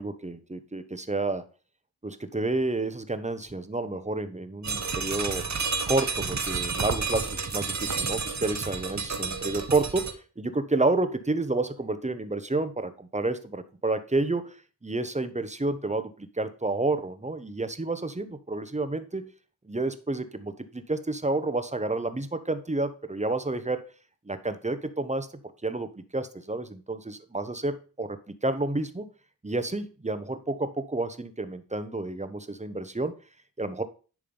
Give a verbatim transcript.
algo que que que que sea, pues, que te dé esas ganancias, ¿no? A lo mejor en en un periodo corto, porque en largo plazo es más difícil, ¿no? Buscar esas ganancias en un periodo corto. Y yo creo que el ahorro que tienes lo vas a convertir en inversión para comprar esto, para comprar aquello, y esa inversión te va a duplicar tu ahorro, ¿no? Y así vas haciendo progresivamente. Ya después de que multiplicaste ese ahorro, vas a agarrar la misma cantidad, pero ya vas a dejar la cantidad que tomaste porque ya lo duplicaste, ¿sabes? Entonces vas a hacer o replicar lo mismo y así, y a lo mejor poco a poco vas a ir incrementando, digamos, esa inversión y a lo mejor